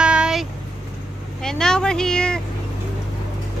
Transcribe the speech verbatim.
Bye. And now we're here.